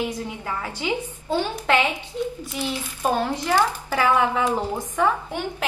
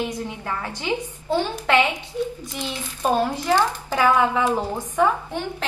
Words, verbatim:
três unidades, um pack de esponja para lavar louça, um pack